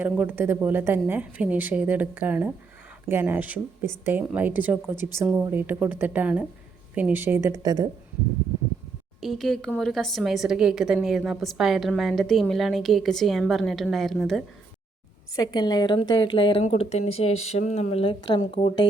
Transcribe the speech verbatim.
ലെയറും കൊടുത്തതുപോലെ തന്നെ ഫിനിഷ് ചെയ്തെടുക്കുകയാണ്. ഗനാഷും പിസ്തയും വൈറ്റ് ചോക്കോ ചിപ്സും കൂടിയിട്ട് കൊടുത്തിട്ടാണ് ഫിനിഷ് ചെയ്തെടുത്തത്. ഈ കേക്കും ഒരു കസ്റ്റമൈസ്ഡ് കേക്ക് തന്നെയായിരുന്നു. അപ്പോൾ സ്പൈഡർമാൻ്റെ തീമിലാണ് ഈ കേക്ക് ചെയ്യാൻ പറഞ്ഞിട്ടുണ്ടായിരുന്നത്. സെക്കൻഡ് ലെയറും തേർഡ് ലെയറും കൊടുത്തതിന് ശേഷം നമ്മൾ ക്രം കോട്ട്